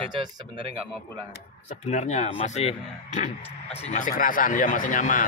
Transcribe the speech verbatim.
Sebenarnya nggak mau pulang. Sebenarnya masih sebenarnya. masih, masih kerasan ya, masih nyaman.